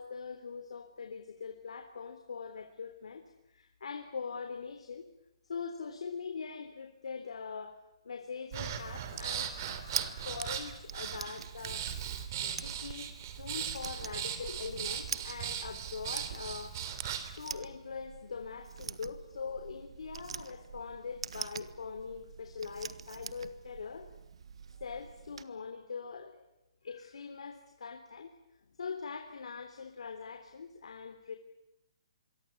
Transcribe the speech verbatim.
The use of the digital platforms for recruitment and coordination. So, social media encrypted uh, messaging apps and forums uh, that uh, became tool for radical elements and abroad uh, to influence domestic groups. So, India responded by forming specialized cyber terror cells to monitor extremist content, so track financial transactions and